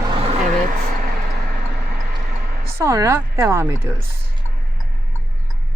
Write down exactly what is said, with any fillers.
Evet. Sonra devam ediyoruz.